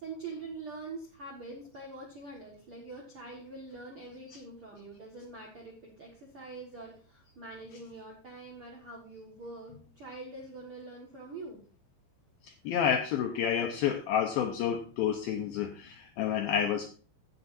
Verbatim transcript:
Some children learns habits by watching adults. Like your child will learn everything from you. Doesn't matter if it's exercise or managing your time or how you work. Child is gonna learn from you. Yeah, absolutely. I observe, also observed those things uh, when I was